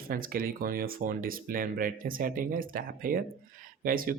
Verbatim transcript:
friends, click on your phone display and brightness setting guys, tap here guys, you